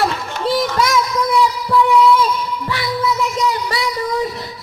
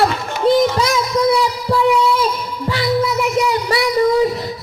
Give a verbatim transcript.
নির্বাচনের পরে বাংলাদেশের মানুষ